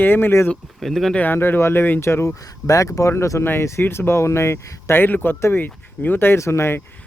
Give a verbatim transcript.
ఏమీ లేదు, ఎందుకంటే ఆండ్రాయిడ్ వాళ్ళే వేయించారు. బ్యాక్ పవర్ విండోస్ ఉన్నాయి, సీట్స్ బాగున్నాయి, టైర్లు కొత్తవి న్యూ టైర్స్ ఉన్నాయి.